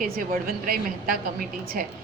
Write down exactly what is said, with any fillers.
કે જે વડવંતરાય મહેતા કમિટી છે